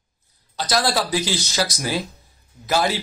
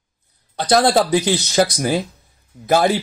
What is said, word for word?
अचानक आप देखिए इस शख्स ने गाड़ी